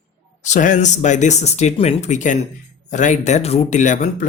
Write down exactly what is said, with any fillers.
So hence by this statement we can write that root eleven plus